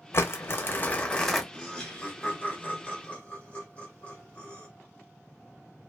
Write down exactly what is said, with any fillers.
(no speech)